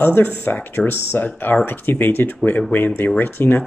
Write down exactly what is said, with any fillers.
Other factors uh, are activated when the retina